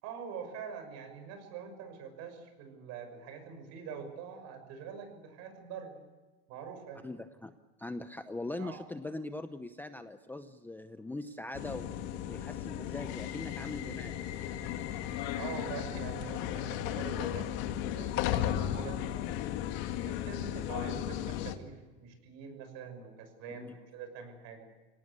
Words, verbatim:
اه هو فعلا يعني النفس لو انت ما شغلتهاش بال- بالحاجات المفيدة والطاعة هتشغلك بالحاجات الضارة، معروفة يعني. عندك حق، عندك حق والله. النشاط اه البدني برضو بيساعد على افراز هرمون السعاده و- ويحسن مزاجك اكنك عامل دماغ. اه فعلا يعني تحس ان انت ايه مش تقيل مثلا وكسلان ومش قادر تعمل حاجة.